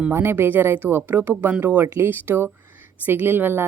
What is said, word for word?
ತುಂಬಾ ಬೇಜಾರಾಯಿತು. ಅಪರೂಪಕ್ಕೆ ಬಂದರು, ಅಟ್ಲೀಸ್ಟು ಸಿಗಲಿಲ್ವಲ್ಲ